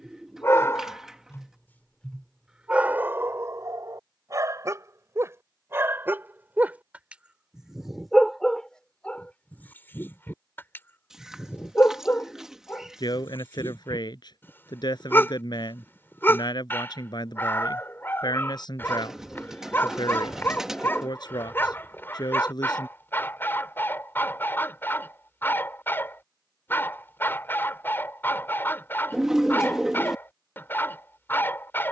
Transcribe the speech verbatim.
Joe in a fit of rage. The death of a good man. The night of watching by the body. Barrenness and drought. The burial. The quartz rocks. Joe's hallucination.